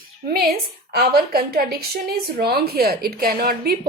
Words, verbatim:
means our contradiction is wrong here. It cannot be